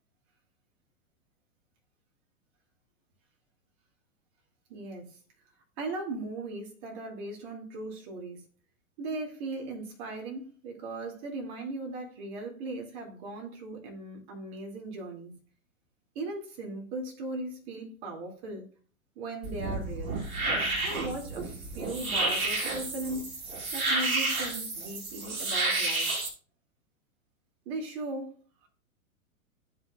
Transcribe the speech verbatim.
Yes, I love movies that are based on true stories. They feel inspiring because they remind you that real players have gone through am- amazing journeys. Even simple stories feel powerful when they are real. I watched a few biographical films that made me think deeply about life. They show